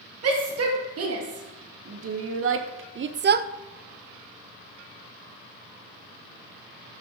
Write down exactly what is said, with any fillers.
Mister Penis, do you like pizza?